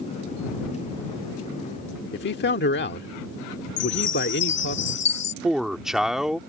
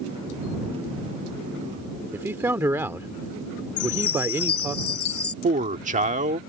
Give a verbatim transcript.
If he found her out, would he by any possible... Poor child.